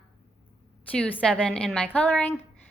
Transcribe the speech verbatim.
two seven in my coloring,